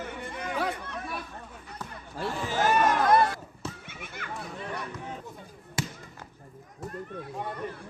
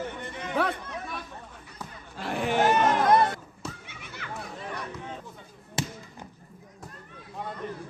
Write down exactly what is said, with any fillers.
बस